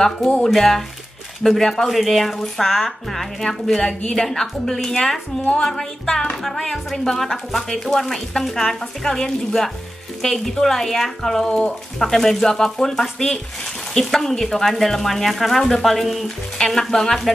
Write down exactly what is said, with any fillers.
Aku udah beberapa udah ada yang rusak. Nah akhirnya aku beli lagi, dan aku belinya semua warna hitam karena yang sering banget aku pakai itu warna hitam kan. Pasti kalian juga kayak gitulah ya, kalau pakai baju apapun pasti hitam gitu kan dalemannya, karena udah paling enak banget dan